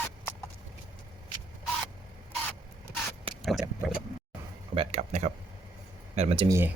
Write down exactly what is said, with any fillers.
แบตกลับนะครับแบตมันจะมี